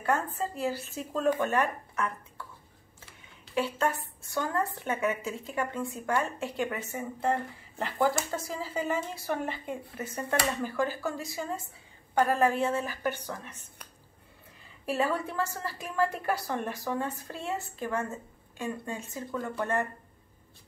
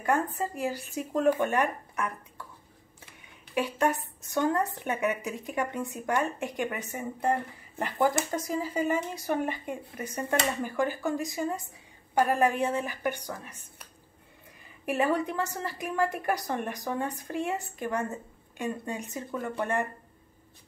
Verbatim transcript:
Cáncer y el círculo polar ártico. Estas zonas, la característica principal es que presentan las cuatro estaciones del año y son las que presentan las mejores condiciones para la vida de las personas. Y las últimas zonas climáticas son las zonas frías que van en el círculo polar